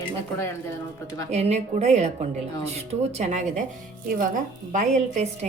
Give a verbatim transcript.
ಎಣ್ಣೆ ಕೂಡ ಎಳ್ದಿಲ್ಲ ನೋಡಿ ಪ್ರತಿಭಾ, ಎಣ್ಣೆ ಕೂಡ ಎಳ್ಕೊಂಡಿಲ್ಲ, ಅಷ್ಟು ಚೆನ್ನಾಗಿದೆ. ಇವಾಗ ಬಾಯಲ್ಲಿ ಟೇಸ್ಟ್